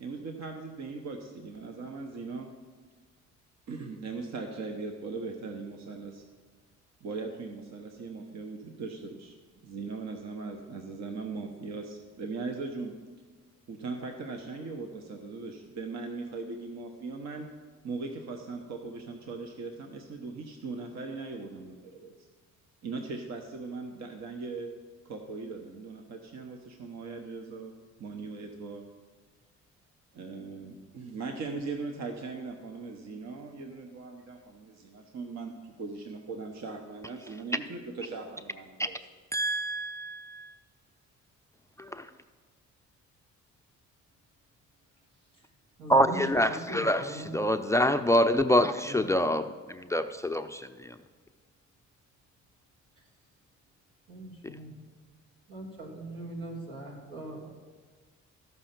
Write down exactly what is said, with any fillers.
امروز بپردازید به این باکس دیگه. به نظر من زینا امروز تکرای بیاد بالا بهتره. این مثلث باید توی این مثلث یه مافیا وجود داشته باشه. زینا به نظر من از نظر من مافیاست. ببین عزیزا جون، هوتن فکت قشنگی آورد واسه داداش. به من میخوای بگی مافیا؟ من موقعی که خواستم کاپو بشم چالش گرفتم اسم دو هیچ دو نفری نیاوردم. اینا چشم بسته به من دنگ کاپویی دادن. دو نفر چی هم واسه شما آقای علیرضا؟ مانی و ادوارد. من که امروز یه دونه تکریم میدم خانم زینا، یه دونه دو هم میدم خانم زینا، چون من تو پوزیشن خودم شهروندم. زینا نمیتونه دو تا شهروند من آه یه لحظه ببخشید آقا، زهر وارد بازی شده. نمیدونم صدا میشه میاد. من چالنج رو میدم زهر.